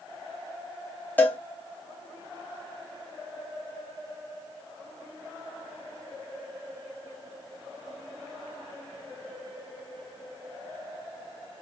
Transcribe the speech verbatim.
(no speech)